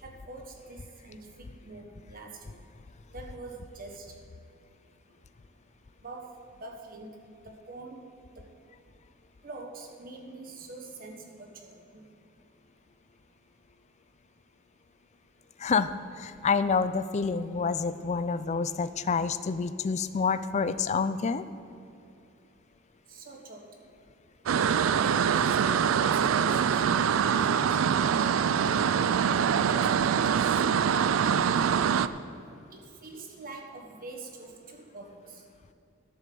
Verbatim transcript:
Have watched this scientific movie last week that was just buff, buffling. The, pon- the plots made me so sense of joy. I know the feeling. Was it one of those that tries to be too smart for its own good? Sort of. I get the feeling it's conscious conscious It feels like a waste of two hours.